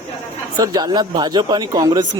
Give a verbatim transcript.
sir, जालन्यात भाजप आणि काँग्रेस